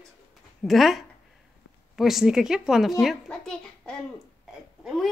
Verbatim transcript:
Да? Больше никаких планов нет? Нет, смотри, эм, мы